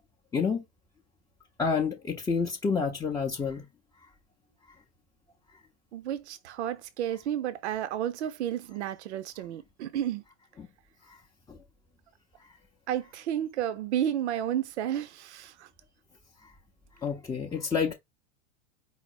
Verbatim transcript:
you know, and it feels too natural as well. Which thought scares me, but I also feels natural to me. I think uh, being my own self. Okay, it's like